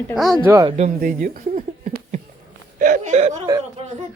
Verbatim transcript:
હા જો ડૂમ થઈ ગયું